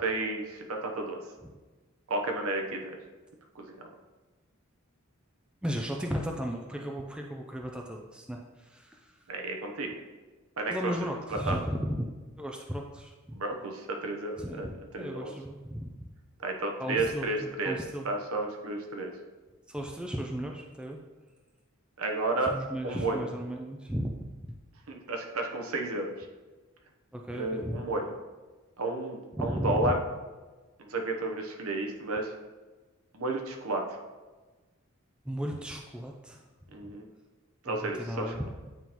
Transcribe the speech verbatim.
Fez batata doce. Qualquer maneira que tiveres. Tipo, cozinhar. Mas eu só tenho batata mole. Porquê que eu vou, porquê que eu vou querer batata doce, né? É, é contigo. Mas é que gostas de batata. Eu gosto de brócolis. Brócolis a três euros. Eu gosto de... Tá, então três, três, três. Estás só a escolher os três. Só os três são os melhores, até eu. Agora, o molho. Acho que estás com seis euros. Ok. Um molho. A um, a um dólar, não sei porque estou a escolher isto, mas molho de chocolate. Molho de chocolate? Uhum. Ou seja, só,